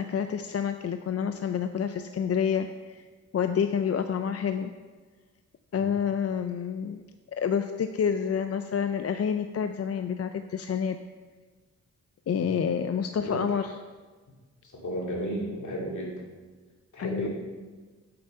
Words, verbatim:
أكلات السمك اللي كنا مثلا بناكلها في اسكندرية وقد إيه كان بيبقى طعمها حلو. أم، بفتكر مثلا الأغاني بتاعت زمان بتاعت التسعينات، إيه، مصطفى قمر. صفوان جميل، حلو جدا. أيوة. حقيقي.